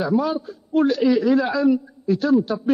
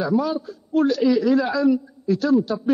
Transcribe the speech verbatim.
الاستعمار، إلى أن يتم تطبيق